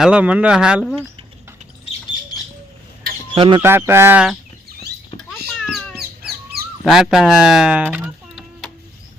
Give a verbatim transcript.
હાલો મંડો હાલ સોનું ટાટા ટાટા